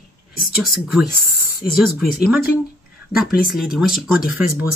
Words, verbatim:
It's just grace. It's just grace. Imagine that police lady when she got the first bus